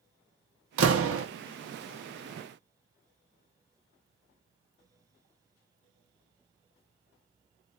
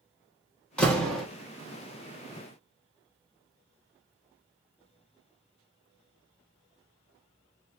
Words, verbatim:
(no speech)